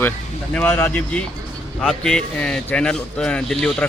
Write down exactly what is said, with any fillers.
धन्यवाद राजीव जी, आपके चैनल दिल्ली उत्तराखंड